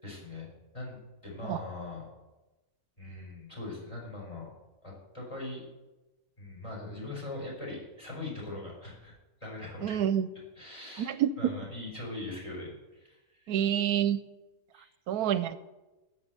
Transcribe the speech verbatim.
ですね。なんでまあ、まあ、うん、そうですね。なんでまあまあ、あったかい、うん、まあ自分がその、やっぱり寒いところがダメなので うん。まあまあ、いい、ちょうどいいですけどね。ええ、そうなん。